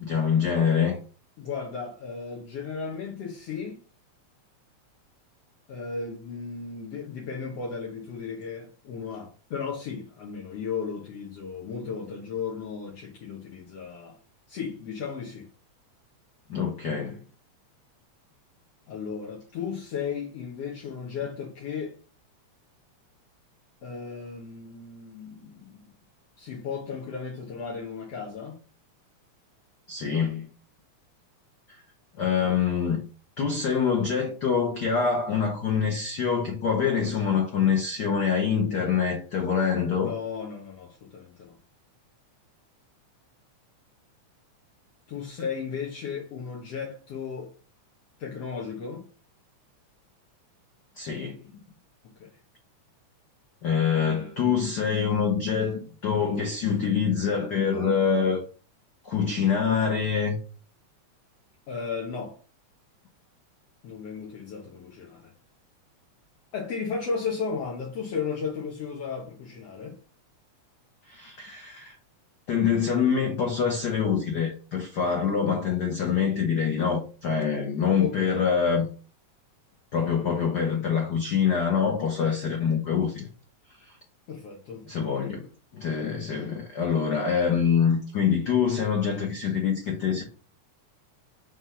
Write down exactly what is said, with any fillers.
Vediamo in genere. Guarda, eh, generalmente sì, eh, mh, di- dipende un po' dalle abitudini che uno ha, però sì, almeno io lo utilizzo molte volte al giorno, c'è chi lo utilizza, sì, diciamo di sì. Ok. Allora, tu sei invece un oggetto che ehm, si può tranquillamente trovare in una casa? Sì. Ehm, tu sei un oggetto che ha una connessione, che può avere insomma una connessione a internet volendo? No, no, no, no, assolutamente no. Tu sei invece un oggetto tecnologico? Sì. Ok. Eh, tu sei un oggetto che si utilizza per eh, cucinare? Eh, no, non vengo utilizzato per cucinare. Eh, ti rifaccio la stessa domanda. Tu sei un oggetto che si usa per cucinare? Tendenzialmente posso essere utile per farlo, ma tendenzialmente direi di no, cioè non Ok, per eh, proprio, proprio per, per la cucina, no, posso essere comunque utile perfetto. se voglio. Se- se- allora, ehm, quindi tu sei un oggetto che si utilizza, che te-